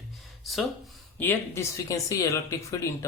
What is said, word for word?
So here this we can see electric field in terms